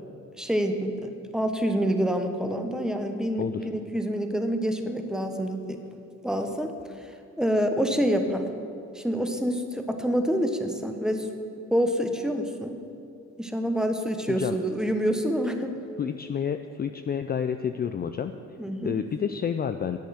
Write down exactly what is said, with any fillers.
şey altı yüz miligramlık olandan, yani bin iki yüz miligramı geçmemek lazım lazım. Ee, o şey yapar. Şimdi o sinüsitü atamadığın için sen ve bol su içiyor musun? İnşallah bari su içiyorsundur. Hocam, uyumuyorsun ama. Su içmeye su içmeye gayret ediyorum hocam. Hı hı. Ee, bir de şey var ben